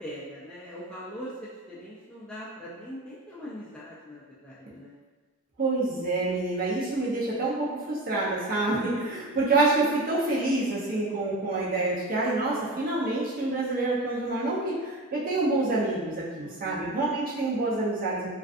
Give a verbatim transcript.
Pega, né, o valor ser diferente não dá pra nem nem ter uma amizade na verdade, né. Pois é, menina, isso me deixa até um pouco frustrada, sabe. Porque eu acho que eu fui tão feliz, assim, com com a ideia de que: "Ai, nossa, finalmente tem um brasileiro aqui onde eu moro", não que eu tenho bons amigos aqui, sabe, realmente tenho boas amizades aqui.